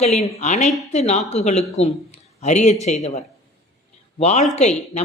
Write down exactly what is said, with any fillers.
மக்களின் அனைத்து நாக்குகளுக்கும் அறியச் செய்தவர். வாழ்க்கை